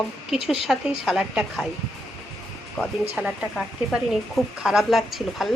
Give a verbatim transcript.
কিছুর সাথেই স্যালাডটা খাই। কদিন স্যালাডটা কাটতে পারিনি, খুব খারাপ লাগছিল, ভালো